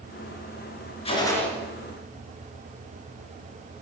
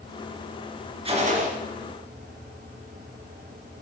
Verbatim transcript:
(no speech)